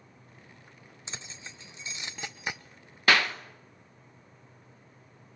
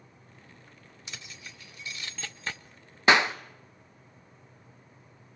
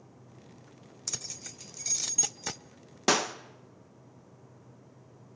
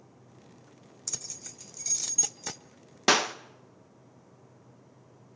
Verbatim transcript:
(no speech)